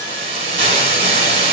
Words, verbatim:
(no speech)